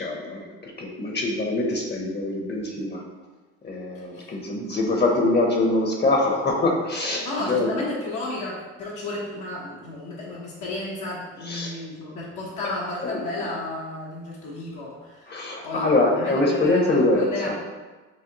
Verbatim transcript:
perché non c'è veramente spendi proprio il benzina, eh, perché se, se vuoi farti un viaggio con uno scafo... No, no, sicuramente è più economica, però ci vuole una, un'esperienza per portare una barca a vela di un certo tipo. Poi, allora, è un'esperienza diversa.